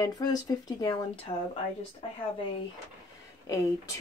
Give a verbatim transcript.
And for this fifty gallon tub, I just, I have a, a